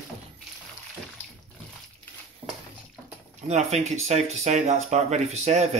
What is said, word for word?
And then I think it's safe to say that's about ready for serving.